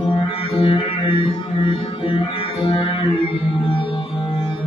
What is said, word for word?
(no speech)